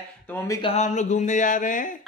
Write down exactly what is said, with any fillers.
तो मम्मी कहाँ हम लोग घूमने जा रहे हैं?